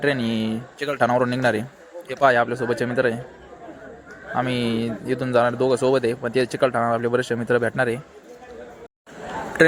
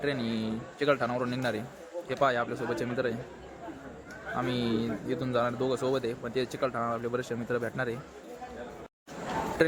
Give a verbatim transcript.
Train ही चिकलठाणावरून निघणार आहे. हे पहा आपल्यासोबतचे मित्र आहे. आम्ही इथून जाणार दोघं सोबत आहे, पण ते चिकलठाणा आपले बरेचसे मित्र भेटणार आहे.